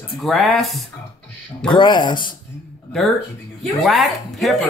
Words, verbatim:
Grass. Grass. Dirt. Black pepper.